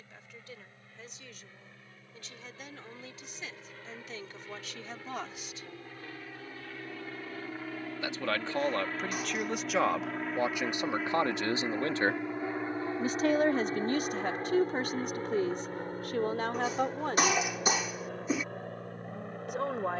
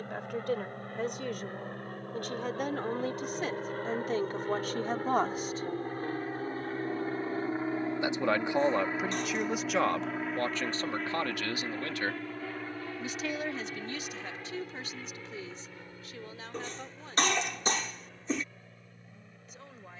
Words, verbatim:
after dinner, as usual, and she had then only to sit and think of what she had lost. That's what I'd call a pretty cheerless job, watching summer cottages in the winter. Miss Taylor has been used to have two persons to please. She will now have but one. His own wife.